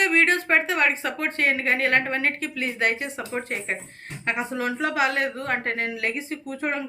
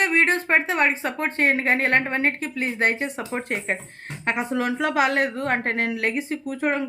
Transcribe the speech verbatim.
Videos పెడితే వాడికి support చేయండి, కానీ ఇలాంటివన్నిటికీ ప్లీజ్ దయచేసి సపోర్ట్ చేయకండి. నాకు అసలు ఒంట్లో బాగాలేదు అంటే నేను లెగిసి కూర్చోవడం